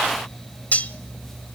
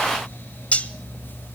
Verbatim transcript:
(no speech)